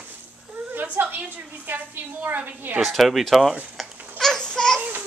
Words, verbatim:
Go tell Andrew he's got a few more over here. Does Toby talk?